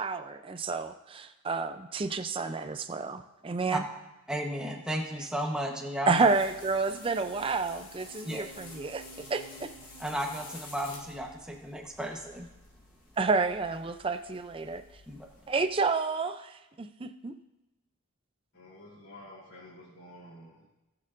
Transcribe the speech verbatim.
power. And so um, teach your son that as well. Amen. Amen. Thank you so much. And y'all. All right, girl. It's been a while. Good to hear yeah. from you. And I'll go to the bottom so y'all can take the next person. All right, and we'll talk to you later. Hey, Joel.